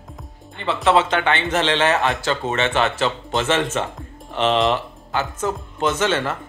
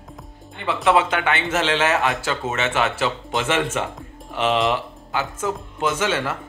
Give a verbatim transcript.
आणि बघता बघता टाइम झालेला आहे आजच्या कोड्याचा, आजच्या पझलचा. आजचं पझल आहे ना